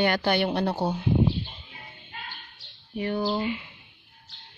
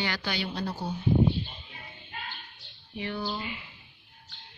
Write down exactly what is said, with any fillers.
Yata yung ano ko, yung